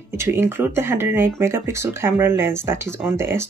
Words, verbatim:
It will include the one hundred eight megapixel camera lens that is on the S